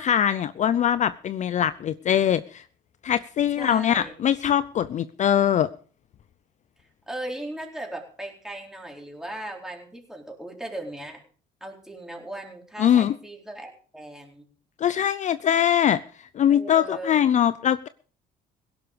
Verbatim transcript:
พาเนี่ยอ้วนว่าแบบเป็นเมนหลักเลยเจ้แท็กซี่ใช่เราเนี่ยไม่ชอบกดมิเตอร์เออยิ่งถ้าเกิดแบบไปไกลหน่อยหรือว่าวันที่ฝนตกอุ้ยแต่เดี๋ยวเนี้ยเอาจริงนะอ้วนค่าอืมแท็กซี่ก็แอบแพงก็ใช่ไงเจ้แล้วเมิเตอร์ก็แพงออเนาะแล้ว